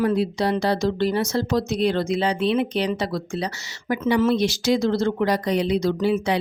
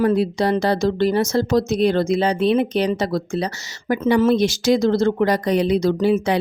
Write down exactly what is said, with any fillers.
ಬಂದಿದ್ದಂಥ ದುಡ್ಡು ಇನ್ನೂ ಸ್ವಲ್ಪ ಹೊತ್ತಿಗೆ ಇರೋದಿಲ್ಲ, ಅದೇನಕ್ಕೆ ಅಂತ ಗೊತ್ತಿಲ್ಲ. ಬಟ್ ನಮ್ಮ ಎಷ್ಟೇ ದುಡಿದ್ರೂ ಕೂಡ ಕೈಯಲ್ಲಿ ದುಡ್ಡು ನಿಲ್ತಾ ಇಲ್ಲ.